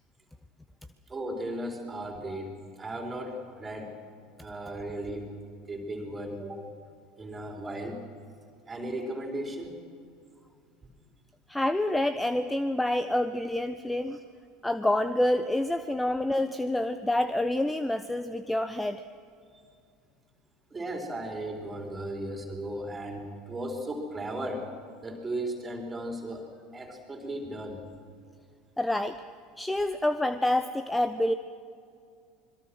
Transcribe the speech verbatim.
Oh, thrillers are great. I have not read a really gripping one in a while. Any recommendation? Have you read anything by a Gillian Flynn? A Gone Girl is a phenomenal thriller that really messes with your head. Yes, I read Gone Girl years ago and it was so clever. The twists and turns were expertly done. Right. She is a fantastic at building